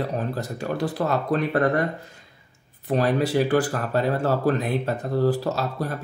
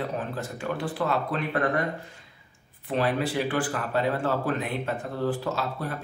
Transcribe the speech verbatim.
On कर सकते हो। और दोस्तों आपको नहीं पता था मोबाइल में शेक टॉर्च कहाँ पर है, मतलब आपको नहीं पता, तो दोस्तों आपको यहाँ